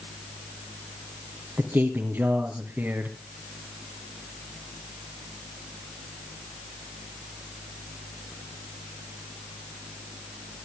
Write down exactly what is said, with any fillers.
The gaping jaws appeared.